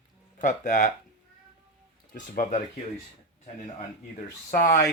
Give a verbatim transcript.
cut that just above that Achilles tendon on either side.